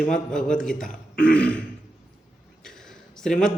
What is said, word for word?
Shrimad Bhagavad Gita Shrimad